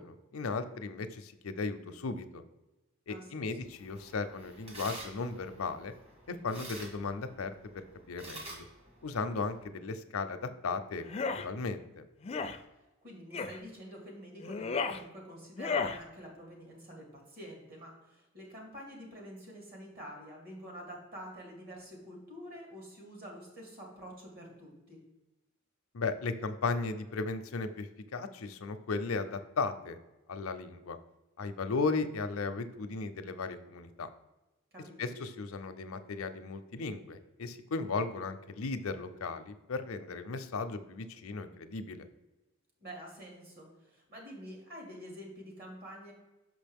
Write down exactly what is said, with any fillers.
In altri invece si chiede aiuto subito Ha e i senso. medici osservano il linguaggio non verbale e fanno delle domande aperte per capire meglio, usando anche delle scale adattate culturalmente. Quindi mi stai dicendo che il medico deve comunque considerare anche la provenienza del paziente, ma le campagne di prevenzione sanitaria vengono adattate alle diverse culture o si usa lo stesso approccio per tutti? Beh, le campagne di prevenzione più efficaci sono quelle adattate alla lingua, ai valori e alle abitudini delle varie comunità e Capito? spesso si usano dei materiali multilingue e si coinvolgono anche leader locali per rendere il messaggio più vicino e credibile. Beh, ha senso. Ma dimmi, hai degli esempi di campagne